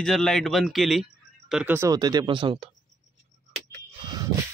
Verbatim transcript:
जर लाईट बंद केली तर कसं होतं ते पण सांगतो।